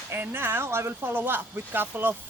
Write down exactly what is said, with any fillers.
And now I will follow up with a couple of